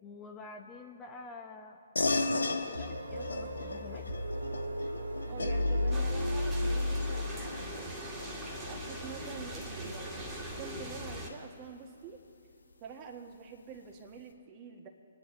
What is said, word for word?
وبعدين بقى بس كده خلصت المهمات. اه يعني طب انا بقى هعرف منين اشوف مثلا كل اللي انا عايزاه؟ اصلا بصي، صراحه انا مش بحب البشاميل التقيل ده.